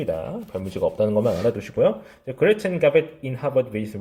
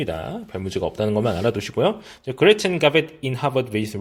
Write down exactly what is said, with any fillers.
별 문제가 없다는 것만 알아두시고요. 그레첸 가벳 in Harvard raised